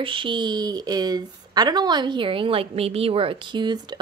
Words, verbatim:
She is, I don't know what I'm hearing, like maybe you were accused